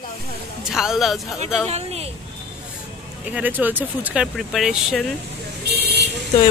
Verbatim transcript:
ঝাল দাও ঝাল দাও। এখানে চলছে ফুচকার প্রিপারেশন। তো